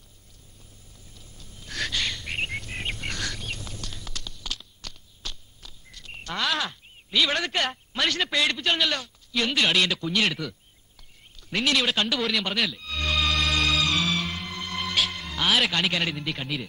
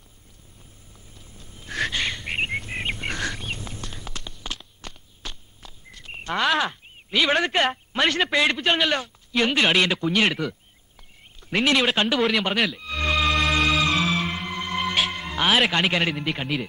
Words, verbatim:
ആ നീ ഇവിടെ നിൽക്ക, മനുഷ്യനെ പേടിപ്പിച്ചറിഞ്ഞല്ലോ. എന്തിനാടി എന്റെ കുഞ്ഞിനെടുത്തത്? നിന്നെ ഇവിടെ കണ്ടുപോരും ഞാൻ പറഞ്ഞതല്ലേ. ആരെ കാണിക്കാനാടി നിന്റെ കണ്ണീര്?